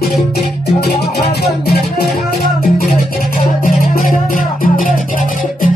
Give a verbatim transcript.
(no speech)